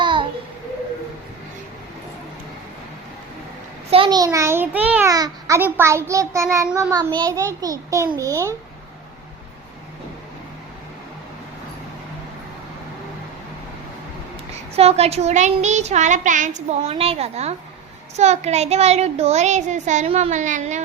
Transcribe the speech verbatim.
So నేనైతే అది పైకి లేపుతానని మా మమ్మీ అయితే తిట్టింది. సో అక్కడ చూడండి చాలా ప్లాంట్స్ బాగున్నాయి కదా. సో అక్కడైతే వాళ్ళు డోర్ వేసేసారు మమ్మల్ని అన్న